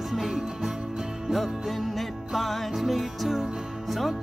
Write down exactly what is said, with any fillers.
me, nothing that binds me to something.